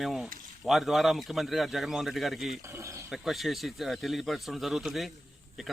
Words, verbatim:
మేము వారి ద్వారా ముఖ్యమంత్రి గారు జగన్మోహన్ రెడ్డి గారికి రిక్వెస్ట్ చేసి తెలియపరచడం జరుగుతుంది.